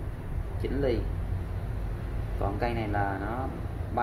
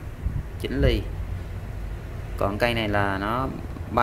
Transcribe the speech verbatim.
chín ly. Còn cây này là nó